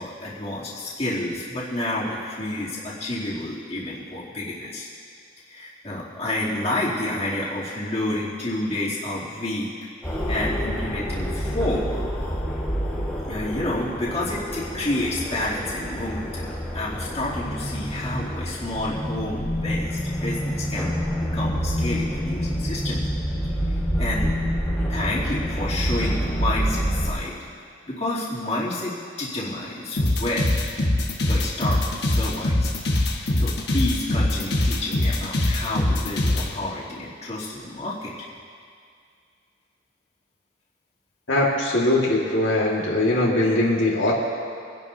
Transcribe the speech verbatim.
advanced skills, but now it feels achievable even for beginners. Uh, I like the idea of learning two days a week and implementing four, uh, you know, because it creates balance in home. I'm starting to see how a small home-based business can become scalable using systems. And thank you for showing the mindset side because mindset determines where the startup survives. So please continue teaching me about how to build authority and trust in the market. Absolutely, bro. And uh, you know, building the